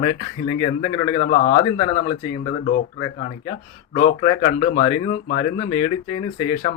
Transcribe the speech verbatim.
ഇല്ലെങ്കിൽ എന്തെങ്കിലും ഉണ്ടെങ്കിൽ നമ്മൾ ആദ്യം തന്നെ നമ്മൾ ചെയ്യേണ്ടത് ഡോക്ടറെ കാണിക്കുക. ഡോക്ടറെ കണ്ട് മരുന്ന് മരുന്ന് മേടിച്ചതിന് ശേഷം